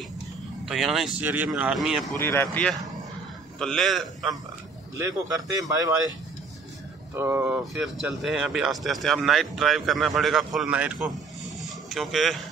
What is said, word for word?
तो यहाँ इस एरिया में आर्मी है पूरी रहती है। तो ले ले को करते हैं बाय बाय। तो फिर चलते हैं अभी आस्ते आस्ते। अब नाइट ड्राइव करना पड़ेगा फुल नाइट को, क्योंकि